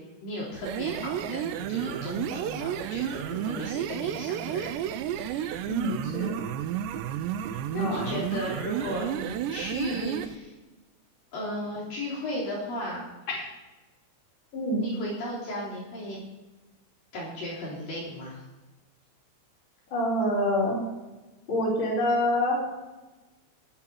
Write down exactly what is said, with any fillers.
你有特别讨厌的这个种类的这个东西？那我觉得，如果去呃聚会的话，你嗯。回到家你会感觉很累吗？呃，我觉得。